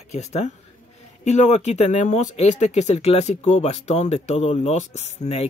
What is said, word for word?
Aquí está. Y luego aquí tenemos este que es el clásico bastón de todos los Snake